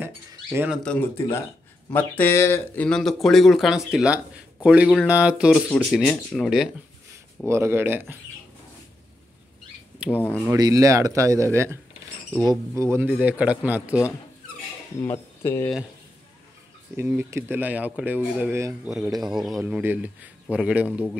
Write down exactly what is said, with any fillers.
ಏನಂತ ಗೊತ್ತಿಲ್ಲ. ಮತ್ತು ಇನ್ನೊಂದು ಕೋಳಿಗಳು ಕಾಣಿಸ್ತಿಲ್ಲ, ಕೋಳಿಗಳ್ನ ತೋರಿಸ್ಬಿಡ್ತೀನಿ ನೋಡಿ. ಹೊರಗಡೆ ನೋಡಿ ಇಲ್ಲೇ ಆಡ್ತಾ ಇದ್ದಾವೆ. ಒಬ್ಬ ಒಂದಿದೆ ಕಡಕ್ನಾಥು, ಮತ್ತು ಇನ್ನು ಮಿಕ್ಕಿದ್ದೆಲ್ಲ ಯಾವ ಕಡೆ ಹೋಗಿದ್ದಾವೆ ಹೊರಗಡೆ. ಅಲ್ಲಿ ನೋಡಿ, ಅಲ್ಲಿ ಹೊರಗಡೆ ಒಂದು ಹೋಗಿ